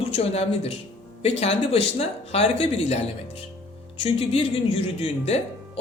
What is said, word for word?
oldukça önemlidir ve kendi başına harika bir ilerlemedir. Çünkü bir gün yürüdüğünde